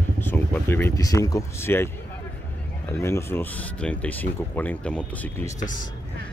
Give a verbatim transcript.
Son cuatro y veinticinco. Sí hay al menos unos treinta y cinco, cuarenta motociclistas